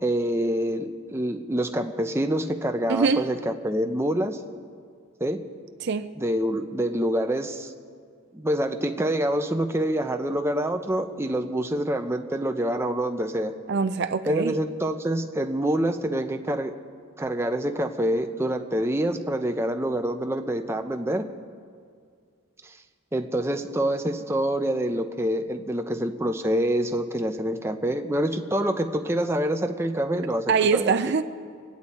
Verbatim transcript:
eh, los campesinos que cargaban uh-huh. pues el café en mulas, ¿sí? Sí. De, de lugares, pues ahorita digamos uno quiere viajar de un lugar a otro y los buses realmente lo llevan a uno donde sea. A donde sea, ok. Pero en ese entonces en mulas tenían que car cargar ese café durante días para llegar al lugar donde lo necesitaban vender. Entonces toda esa historia de lo que, de lo que es el proceso, que le hacen el café, mejor dicho, todo lo que tú quieras saber acerca del café, lo vas a Ahí está.